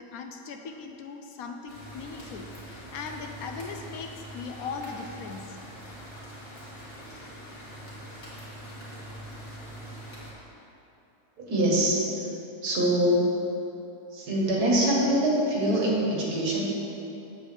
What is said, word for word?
I'm stepping into something meaningful, and that awareness makes me all the difference. Yes. So mm, the next chapter is like fear in education.